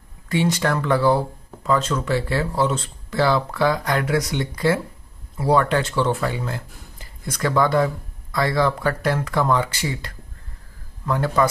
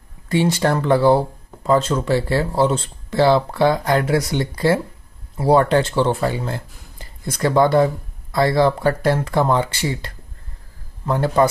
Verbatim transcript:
तीन स्टैंप लगाओ पाँच रुपए के और उस पे आपका एड्रेस लिख के वो अटैच करो फाइल में। इसके बाद आएगा आपका टेंथ का मार्कशीट, माने पास